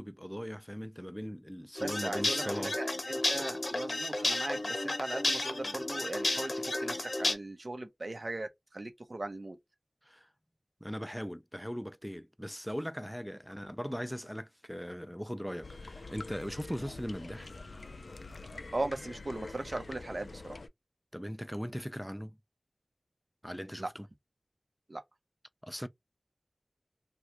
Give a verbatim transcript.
بيبقى ضايع فاهم انت ما بين الصيام بس وما بين عايز اقول لك على الصلاه. حاجه، انت مظبوط انا معاك، بس انت على قد ما تقدر برضو يعني حاول تفك نفسك عن الشغل باي حاجه تخليك تخرج عن المود. انا بحاول بحاول وبجتهد، بس اقول لك على حاجه انا برضه عايز اسالك آه، واخد رايك. انت شفت مسلسل المداح؟ اه بس مش كله، ما اتفرجش على كل الحلقات بصراحه. طب انت كونت فكره عنه على اللي انت لا شفته؟ لا. اصلا